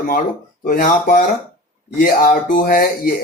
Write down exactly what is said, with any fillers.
मान लो, तो यहाँ पर ये आर टू है, ये